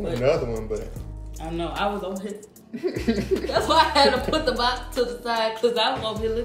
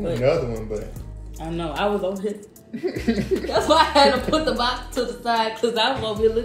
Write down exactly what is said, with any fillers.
Another one, but I know I was over here. That's why I had to put the box to the side because I was over here looking.